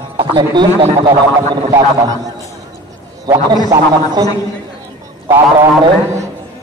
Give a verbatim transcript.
अपने team dan pegawai tim besar Johannes Samansin Kabromre